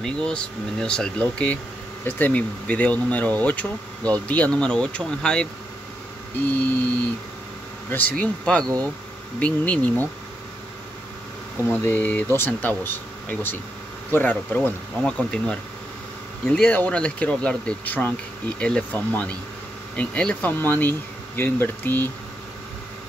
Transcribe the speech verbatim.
Amigos, bienvenidos al bloque. Este es mi video número ocho, el día número ocho en Hive. Y recibí un pago bien mínimo, como de dos centavos, algo así. Fue raro, pero bueno, vamos a continuar. Y el día de ahora les quiero hablar de Trunk y Elephant Money. En Elephant Money yo invertí